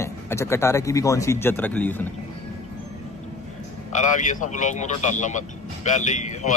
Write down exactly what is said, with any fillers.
अच्छा कटारा की भी कौन सी इज्जत रख ली उसने? अरे आप ये सब व्लॉग में तो डालना मत, पहले ही